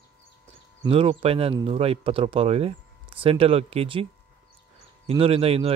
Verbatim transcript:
ನೂರು ರೂಪಾಯಿಂದ ನೂರ ಇಪ್ಪತ್ತು ರೂಪಾಯಿವರೆಗಿದೆ. ಸೆಂಟ್ರಲ್ ಕೇಜಿ ಇನ್ನೂರಿಂದ ಇನ್ನೂರ